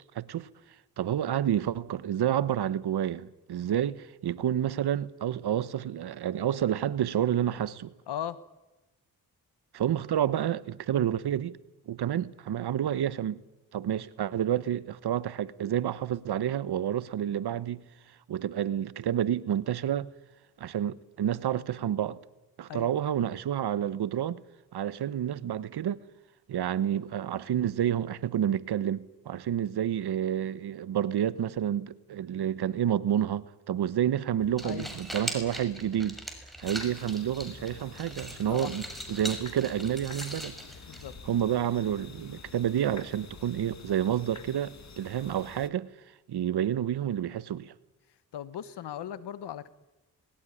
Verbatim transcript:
هتشوف. طب هو قاعد يفكر ازاي اعبر عن اللي جوايا، ازاي يكون مثلا أو- اوصل يعني اوصل لحد الشعور اللي انا حاسه. اه. فهم اخترعوا بقى الكتابه الجغرافيه دي، وكمان عم- عملوها ايه عشان، طب ماشي انا دلوقتي اخترعت حاجه، ازاي بقى احافظ عليها واورثها للي بعدي، وتبقى الكتابه دي منتشره عشان الناس تعرف تفهم بعض. ايوه. اخترعوها وناقشوها على الجدران علشان الناس بعد كده يعني يبقى عارفين ازاي هم احنا كنا بنتكلم، وعارفين ازاي آه، برديات مثلا اللي كان ايه مضمونها. طب وازاي نفهم اللغة دي؟ ايوه. انت مثلا واحد جديد هيجي يفهم اللغة مش هيفهم حاجة عشان هو طبعا. مش زي ما تقول كده أجنبي عن البلد. بالظبط. هم بقى عملوا الكتابة دي علشان تكون ايه زي مصدر كده إلهام أو حاجة يبينوا بيهم اللي بيحسوا بيها. طب بص، انا هقول لك برضو على